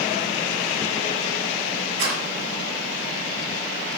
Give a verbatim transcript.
(no speech)